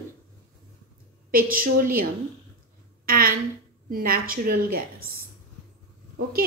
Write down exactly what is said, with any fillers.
petroleum and natural gas. Okay.